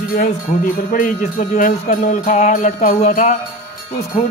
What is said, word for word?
जो है उस खूंटी पर पड़ी जिस पर जो है उसका नौलखा लटका हुआ था। उस खूंटी